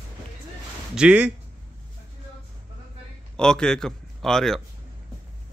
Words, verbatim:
जी okay आ रहा